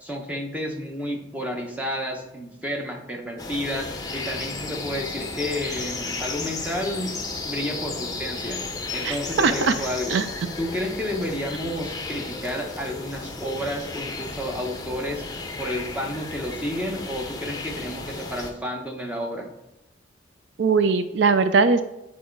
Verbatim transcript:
son gentes muy polarizadas, enfermas, pervertidas, y también se puede decir que la salud mental brilla por su ausencia. Entonces, te pregunto algo, ¿tú crees que deberíamos criticar algunas obras o incluso autores por el fandom que lo siguen, o tú crees que tenemos que separar el fandom de la obra? Uy, la verdad es